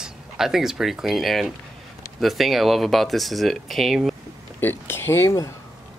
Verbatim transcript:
I think it's pretty clean, and the thing I love about this is it came, it came